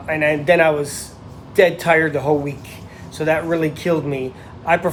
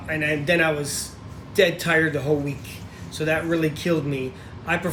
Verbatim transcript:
and I, then I was dead tired the whole week. So that really killed me. I prefer